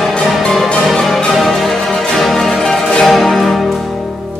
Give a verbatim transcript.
(no speech)